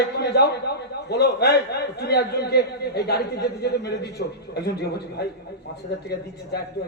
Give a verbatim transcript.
তুমি যাও বলো এই তুমি একজনকে এই গাড়িতে যেতে যেতে মেরে দিচ্ছ, একজন যে বলছে ভাই পাঁচ হাজার টাকা দিচ্ছে যা একটু